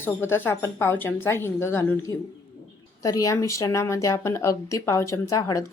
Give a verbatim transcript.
सोबतच आपण पाव चमचा हिंग घालून घेऊ। तर या मिश्रणामध्ये आपण अगदी पाव चमचा हळद